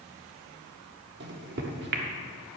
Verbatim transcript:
(no speech)